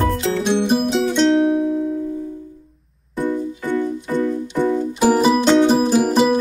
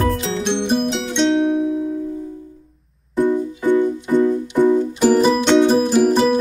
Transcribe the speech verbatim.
(no speech)